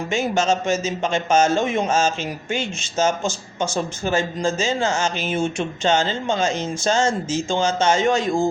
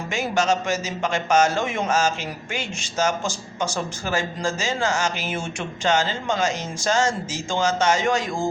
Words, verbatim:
Beng, baka pwedeng pakipollow yung aking page, tapos pasubscribe na din ang aking YouTube channel mga insan. Dito nga tayo ay